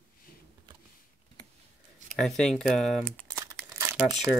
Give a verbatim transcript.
I think, um, not sure.